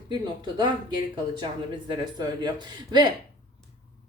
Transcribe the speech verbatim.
bir noktada geri kalacağını bizlere söylüyor. Ve